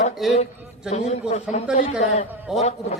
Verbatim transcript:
एक जमीन को समतलीकरण और